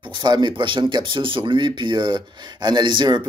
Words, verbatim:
pour faire mes prochaines capsules sur lui, puis euh, analyser un peu